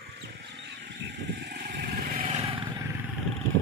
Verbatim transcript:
(no speech)